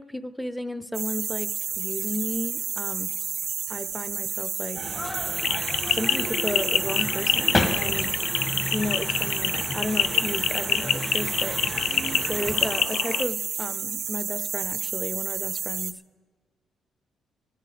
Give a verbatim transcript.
people pleasing and someone's like using me, um, I find myself like sometimes with the, the wrong person. And you know, it's funny. Like, I don't know if you've ever noticed this, but there's a, a type of um, my best friend actually, one of our best friends.